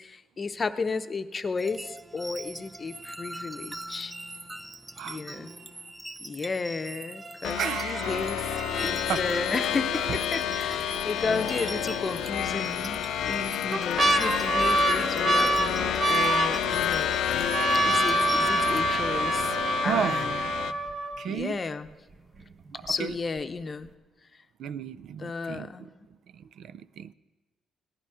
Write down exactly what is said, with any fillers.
Is happiness a choice or is it a privilege? You know, yeah, because these days it's uh, it can be a little confusing if you know simply going to be happy or you know is it is it a choice? Ah, And okay. yeah, so Okay. yeah, you know Let me let me think. the Let me think. Let me think.